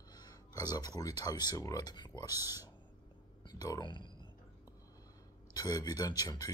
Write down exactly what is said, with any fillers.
გაზაფხული თავისებურად მიყვარს, იმიტომ რომ თვეებიდან ჩემთვის